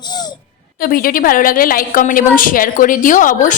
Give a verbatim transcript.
তো ভিডিওটি ভালো লাগলে লাইক কমেন্ট এবং শেয়ার করে দিও অবশ্যই।